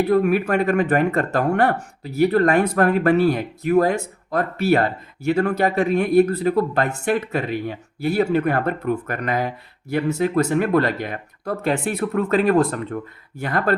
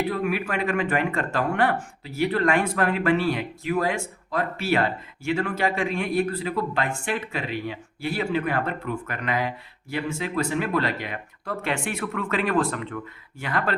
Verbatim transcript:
जो mid point अगर मैं ज्वाइन करता हूँ ना, तो ये जो लाइंस हमारी बनी है क्यू एस और पी आर, ये दोनों क्या कर रही हैं, एक दूसरे को बाइसेक्ट कर रही हैं। यही अपने को यहाँ पर प्रूव करना है, ये अपने से क्वेश्चन में बोला गया है। तो अब कैसे इसको प्रूव करेंगे वो समझो। यहाँ पर